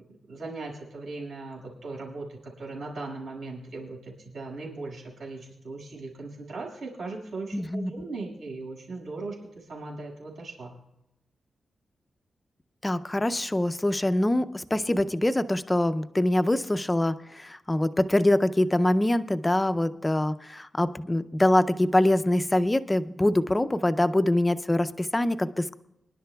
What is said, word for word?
занять это время вот той работой, которая на данный момент требует от тебя наибольшее количество усилий и концентрации, кажется очень разумной идеей. И очень здорово, что ты сама до этого дошла. Так, хорошо. Слушай, ну, спасибо тебе за то, что ты меня выслушала, а, вот подтвердила какие-то моменты, да, вот а, а, п- м, дала такие полезные советы. Буду пробовать, да, буду менять свое расписание, как ты